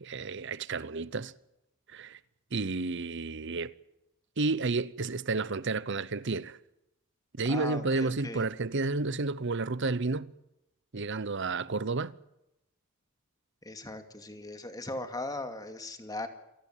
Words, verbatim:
Eh, hay chicas bonitas. Y, y ahí es- está en la frontera con Argentina. De ahí más Ah, bien ok, podríamos ok. ir por Argentina, haciendo haciendo como la ruta del vino, llegando a Córdoba. Exacto, sí, esa, esa bajada es larga.